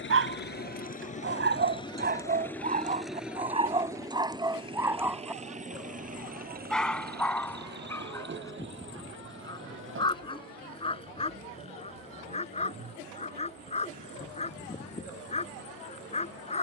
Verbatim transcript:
(no speech)